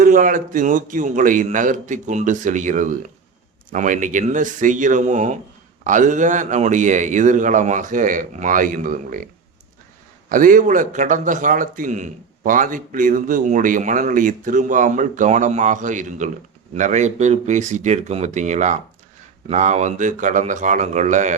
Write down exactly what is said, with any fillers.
எதிர்காலத்தை நோக்கி உங்களை நகர்த்தி கொண்டு செல்கிறது. நம்ம இன்றைக்கி என்ன செய்கிறோமோ அதுதான் நம்முடைய எதிர்காலமாக மாறுகின்றதுங்களே. அதே போல் கடந்த காலத்தின் பாதிப்பில் இருந்து உங்களுடைய மனநிலையை திரும்பாமல் கவனமாக இருங்கள். நிறைய பேர் பேசிகிட்டே இருக்க பார்த்தீங்களா, நான் வந்து கடந்த காலங்களில்